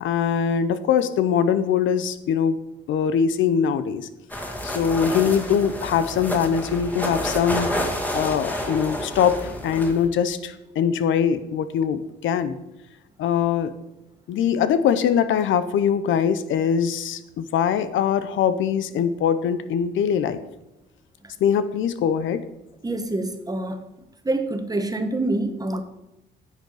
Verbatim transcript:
And of course the modern world is, you know uh, racing nowadays, so you need to have some balance, you need to have some uh, you know stop and you know just enjoy what you can. uh, the other question that I have for you guys is, why are hobbies important in daily life? Sneha, please go ahead. Yes, yes. Uh, very good question to me. Uh,